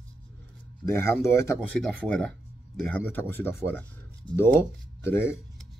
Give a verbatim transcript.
dejando esta cosita afuera, dejando esta cosita afuera. dos, tres,